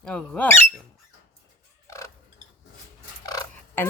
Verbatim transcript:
All right. And